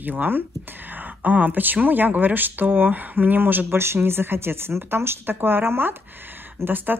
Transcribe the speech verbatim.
А, почему я говорю, что мне может больше не захотеться? Ну, потому что такой аромат достаточно